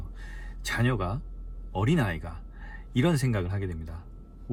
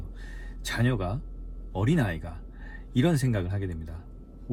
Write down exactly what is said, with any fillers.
자녀가, 어린아이가 이런 생각을 하게 됩니다.